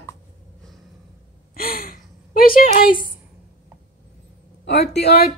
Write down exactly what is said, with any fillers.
Where's your eyes? Orty, Orty.